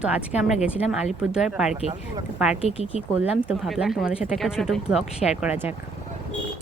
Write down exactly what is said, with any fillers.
তো আজকে আমরা গেছিলাম আলিপুরদুয়ার পার্কে। তো পার্কে কি কি করলাম তো ভাবলাম তোমাদের সাথে একটা ছোট ব্লগ শেয়ার করা যাক।